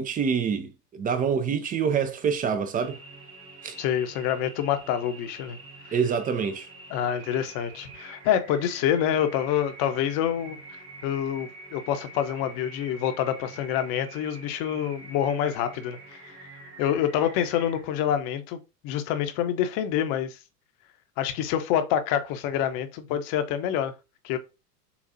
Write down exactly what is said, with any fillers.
gente dava um hit e o resto fechava, sabe? Sei, o sangramento matava o bicho, né? Exatamente. Ah, interessante. É, pode ser, né? Eu tava, talvez eu, eu, eu possa fazer uma build voltada para sangramento e os bichos morram mais rápido, né? Eu, eu tava pensando no congelamento justamente para me defender, mas acho que se eu for atacar com sangramento pode ser até melhor. Porque